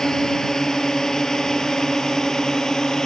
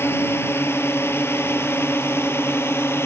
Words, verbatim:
(no speech)